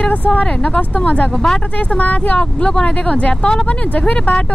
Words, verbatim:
सहर हेर्न कस्तो मजाको बाटो चाहिँ यस्तो माथि अग्लो बनाइदिएको हुन्छ, यहाँ तल पनि हुन्छ फेरि बाटो।